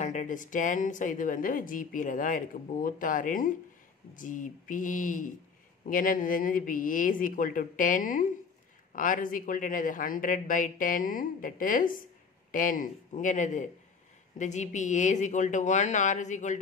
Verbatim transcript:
hundred is ten. So இது வந்து G P ல தான் இருக்கு. Both are in G P. இங்க என்னது B? A is equal to ten. R is equal to என்னது? one hundred by ten. That is ten. இங்க என்னது? The G P A is equal to one. R is equal to